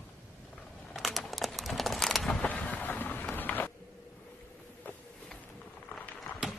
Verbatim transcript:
(no speech)